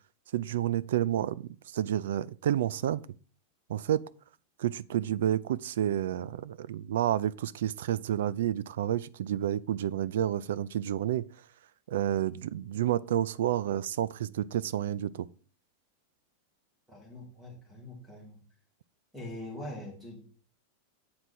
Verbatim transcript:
Cette journée tellement, euh, c'est-à-dire euh, tellement simple, en fait, que tu te dis, bah écoute, c'est euh, là, avec tout ce qui est stress de la vie et du travail, tu te dis, bah écoute, j'aimerais bien refaire une petite journée euh, du, du matin au soir, euh, sans prise de tête, sans rien du tout. Carrément, ouais, carrément, carrément. Et ouais,